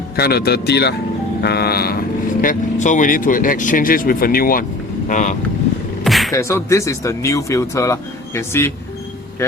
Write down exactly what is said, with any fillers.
kind of dirty lah. Uh, okay, so we need to exchange it with a new one. Uh, okay, so this is the new filter lah. You can see.